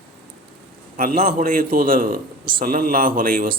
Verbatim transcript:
அல்லாஹுடைய தூதர் ஸல்லல்லாஹு அலைஹி வஸல்லம்